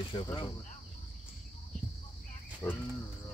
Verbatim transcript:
Şey yapacağım.